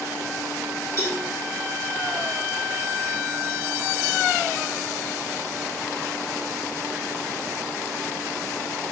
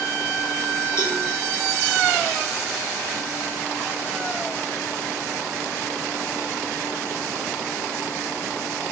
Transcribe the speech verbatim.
(no speech)